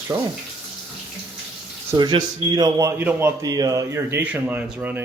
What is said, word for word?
Strong. So just you don't want you don't want the uh, irrigation lines running.